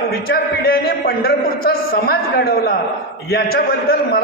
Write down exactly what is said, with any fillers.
विचार पिढ्याने पंढरपूरचा समाज घडवला याच्याबद्दल मला